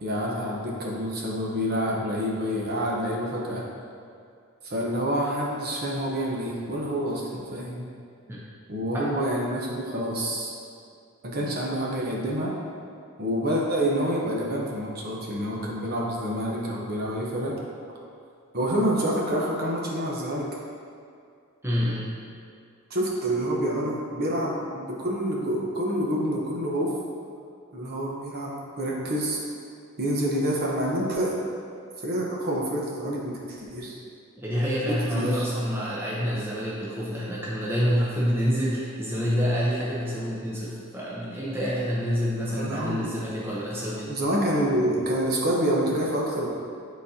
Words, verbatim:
يعتقد بسبب بيلعب لعيبة قاعد لعيبة فجأة. فاللي هو محدش فاهم هو بيعمل ايه ولا هو أصلا فاهم. وهو يعني الناس كلها خلاص ما كانش عنده حاجة يقدمها. وبدأ إن هو يبقى جبان في الماتشات، يعني هو كان بيلعب في الزمالك أو بيلعب أي فرقة. هو شوف مش فاكر آخر كام ماتش ليه مع الزمالك. امم شفت اللي هو بيعمله بيلعب بكل جو- كل جبن وكل خوف. اللي هو بيلعب بيركز بينزل يدافع مع إن أنت فريقك أقوى من فريق الزمالك بكتير دي حقيقة فعلا، احنا عندنا بكتير. أصلا مع لعبنا الزمالك بالخوف ده، احنا كنا دايما حرفيا بننزل الزمالك ده أقل حاجة بنكسبه اتنين صفر. فمن إمتى يعني احنا بننزل مثلا نتعادل أنا الزمالك ولا نخسر منه؟ زمان كان ال... كان السكواد بيبقى متكافئ أكتر